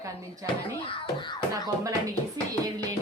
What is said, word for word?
అందించాలని నా బొమ్మలన్నీ గీసి ఏది లేని